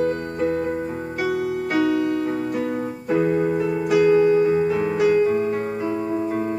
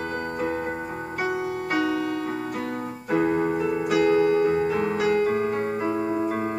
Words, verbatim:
(no speech)